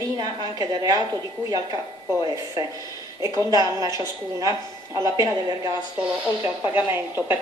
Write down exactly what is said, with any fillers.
anche del reato di cui al capo F e condanna ciascuna alla pena dell'ergastolo oltre al pagamento per